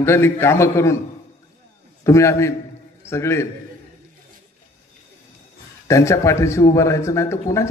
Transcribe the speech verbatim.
मंडळी काम करून तुम्ही आम्ही सगळे त्यांच्या पाठीशी उभा राहायचं नाही तर कुणाच्या